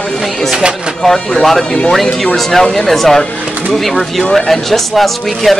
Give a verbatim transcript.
With me is Kevin McCarthy. A lot of you morning viewers know him as our movie reviewer. And just last week, Kevin,